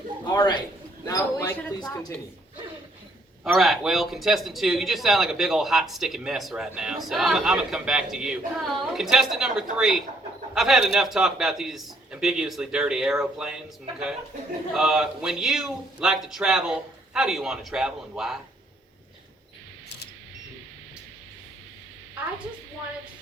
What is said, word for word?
All right. Now, Mike, please continue. All right, well, contestant two, you just sound like a big old hot sticky mess right now, so I'm, I'm going to come back to you. Oh. Contestant number three, I've had enough talk about these ambiguously dirty aeroplanes, okay? Uh, when you like to travel, how do you want to travel and why? I just want to